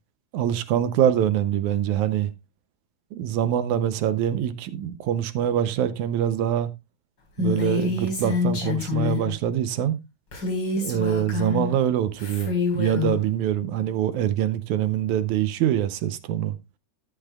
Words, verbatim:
Alışkanlıklar da önemli bence. Hani zamanla mesela diyelim ilk konuşmaya başlarken biraz daha böyle Ladies and gırtlaktan konuşmaya gentlemen, başladıysan please e, welcome zamanla öyle oturuyor. Free Ya Will. da bilmiyorum hani o ergenlik döneminde değişiyor ya ses tonu.